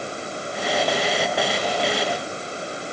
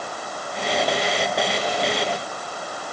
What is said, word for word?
(no speech)